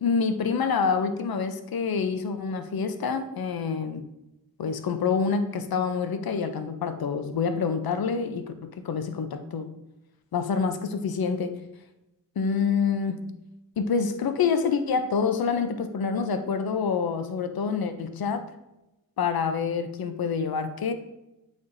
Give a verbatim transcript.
Mi prima la última vez que hizo una fiesta, eh, pues compró una que estaba muy rica y alcanzó para todos. Voy a preguntarle y creo que con ese contacto va a ser más que suficiente. Mm, y pues creo que ya sería todo, solamente pues ponernos de acuerdo, sobre todo en el chat, para ver quién puede llevar qué.